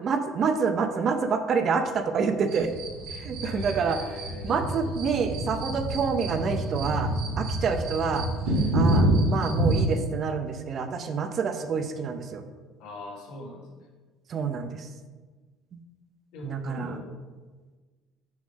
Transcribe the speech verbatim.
待つ待つ待つ待つばっかりで飽きたとか言っててだから待つにさほど興味がない人は、飽きちゃう人は、ああまあもういいですってなるんですけど、私待つがすごい好きなんですよ。ああ、そうなんですね。そうなんです。でもだから